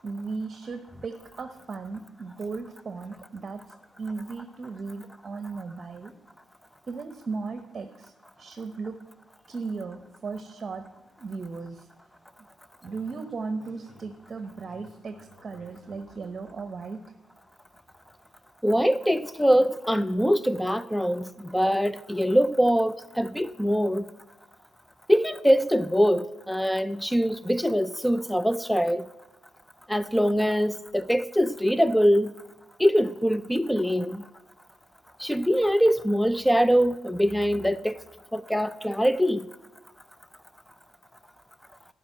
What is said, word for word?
We should pick a fun, bold font that's easy to read on mobile. Even small text should look clear for short viewers. Do you want to stick the bright text colors like yellow or white? White text works on most backgrounds, but yellow pops a bit more. We can test both and choose whichever suits our style. As long as the text is readable, it will pull people in. Should we add a small shadow behind the text for ca- clarity?